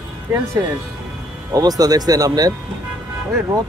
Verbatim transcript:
তেল শেষ অবস্থা দেখছেন আপনার ওই রোদ